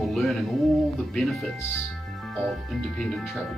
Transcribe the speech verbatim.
learning all the benefits of independent travel.